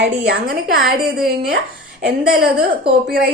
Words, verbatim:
Add ചെയ്യുക. അങ്ങനെയൊക്കെ add ചെയ്ത് കഴിഞ്ഞാൽ എന്തായാലും അത് കോപ്പിറൈറ്റ്